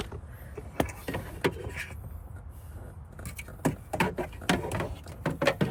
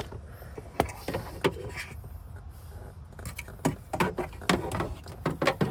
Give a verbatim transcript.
(no speech)